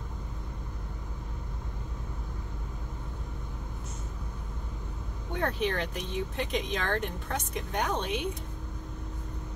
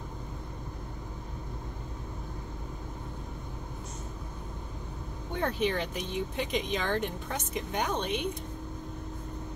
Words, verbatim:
We're here at the U Pickett Yard in Prescott Valley.